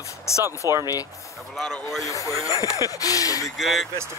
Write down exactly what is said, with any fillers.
something for me. Have a lot of oil for him. It's gonna be good.